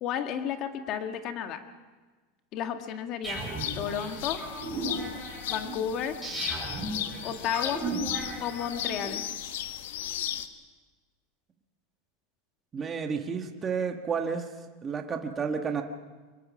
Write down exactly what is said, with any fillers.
¿Cuál es la capital de Canadá? Y las opciones serían Toronto, Vancouver, Ottawa o Montreal. Me dijiste cuál es la capital de Canadá.